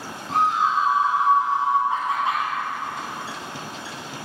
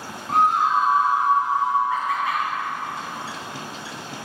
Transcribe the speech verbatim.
(no speech)